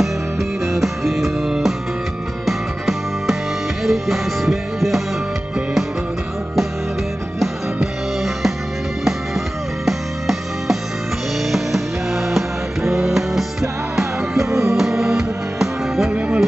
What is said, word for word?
inapio. América es bella, pero naufraga en Japón. En la costa volvemos.